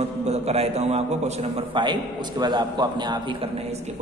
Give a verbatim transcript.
कराया था हूँ आपको क्वेश्चन नंबर फाइव, उसके बाद आपको अपने आप ही करने हैं इसके